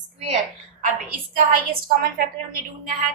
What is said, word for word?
Square. अब इसका highest common factor हमें ढूंढना है,